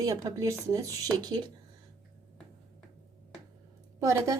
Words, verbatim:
yapabilirsiniz. Şu şekil. Bu arada